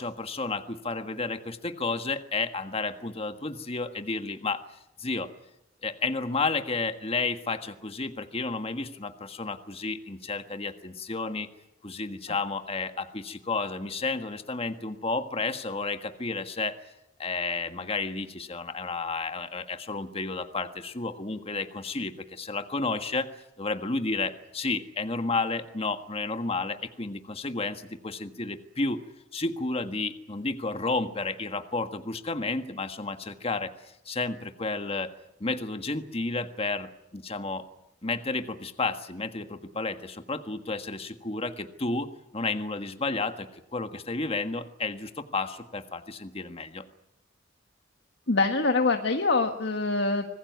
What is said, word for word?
persona a cui fare vedere queste cose è andare appunto da tuo zio e dirgli: "Ma zio, è è normale che lei faccia così? Perché io non ho mai visto una persona così in cerca di attenzioni, così diciamo, ehm, appiccicosa. Mi sento onestamente un po' oppresso e vorrei capire se, ehm, magari dici se è una è una è è solo un periodo da parte sua, comunque dai consigli, perché se la conosce dovrebbe lui dire: "Sì, è normale, no, non è normale", e quindi di conseguenza ti puoi sentire più sicura di, non dico rompere il rapporto bruscamente, ma insomma cercare sempre quel metodo gentile per, diciamo, mettere i propri spazi, mettere i propri paletti e soprattutto essere sicura che tu non hai nulla di sbagliato e che quello che stai vivendo è il giusto passo per farti sentire meglio. Bene, allora guarda io, uhm